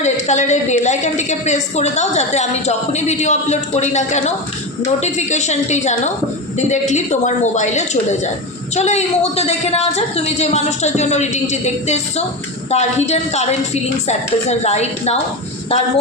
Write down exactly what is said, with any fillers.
Red কালারের bell আইকনটিকে press করে দাও, যাতে আমি যখনই ভিডিও আপলোড করি না কেন নোটিফিকেশনটি যেন ডিরেক্টলি তোমার মোবাইলে চলে যায়। চলো এই মুহূর্তে দেখে নেওয়া যাক তুমি যে মানুষটার জন্য রিডিংটি দেখতে এসছো তার hidden current feelings at present right now, তার